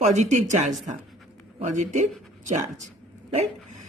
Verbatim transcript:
Positive charge था, positive charge, right.